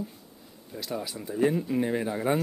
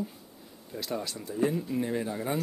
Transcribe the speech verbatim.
pero está bastante bien. Nevera grande.